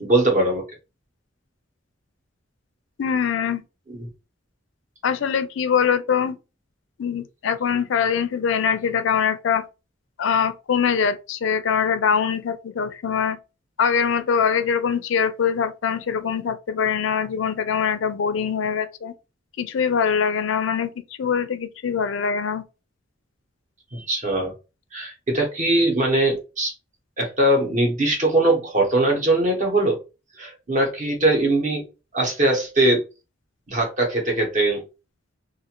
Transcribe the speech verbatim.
বলতে পারো আমাকে? হুম। আসলে কি বলতো, উম, এখন সারাদিন শুধু এনার্জিটা কেমন একটা আহ কমে যাচ্ছে, কেমন একটা ডাউন থাকি সবসময়। আগের মতো আগে যেরকম চেয়ারফুল থাকতাম সেরকম থাকতে পারি না, জীবনটা কেমন একটা বোরিং হয়ে গেছে। কিছুই ভালো লাগে না, মানে কিচ্ছু বলতে কিছুই ভালো লাগে না। আচ্ছা, এটা কি মানে একটা নির্দিষ্ট কোনো ঘটনার জন্য এটা হলো, নাকি এটা এমনি আস্তে আস্তে ধাক্কা খেতে খেতে?